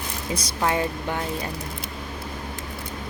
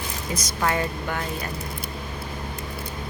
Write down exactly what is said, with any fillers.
inspired by ano